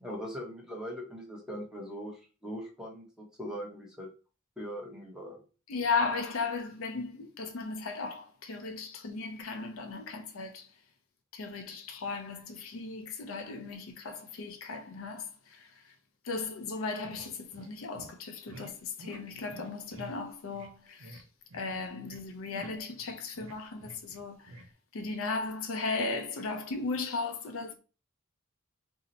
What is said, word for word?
Aber das ist ja mittlerweile, finde ich das gar nicht mehr so, so spannend sozusagen, wie es halt früher irgendwie war. Ja, aber ich glaube, wenn, dass man das halt auch theoretisch trainieren kann und dann kannst du halt theoretisch träumen, dass du fliegst oder halt irgendwelche krassen Fähigkeiten hast. Das, soweit habe ich das jetzt noch nicht ausgetüftelt, das System. Ich glaube, da musst du dann auch so ähm, diese Reality-Checks für machen, dass du so dir die Nase zuhältst oder auf die Uhr schaust oder so.